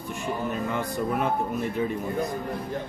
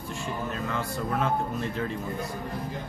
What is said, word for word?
the shit in their mouth, so we're not the only dirty ones.